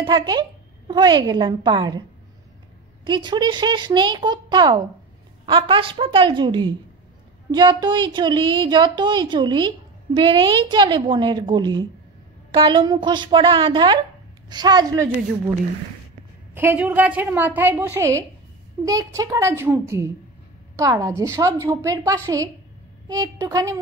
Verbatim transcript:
থাকে, হয়ে গেলাম পার। কিছুরই শেষ নেই কোথাও, আকাশ পাতাল জুড়ি। যতই চলি যতই চলি বেড়েই চলে বনের গলি। কালো মুখোশ পরা আধার সাজলো জুজু বুড়ি। খেজুর গাছের মাথায় বসে দেখছে কারা ঝুঁকি, কারা যে সব ঝোপের পাশে একটুখানি